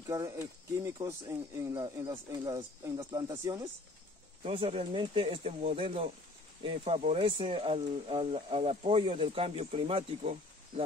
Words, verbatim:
eh, químicos en, en, la, en, las, en, las, en las plantaciones. Entonces realmente este modelo eh, favorece al, al, al apoyo del cambio climático,